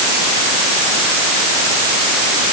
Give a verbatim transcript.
(no speech)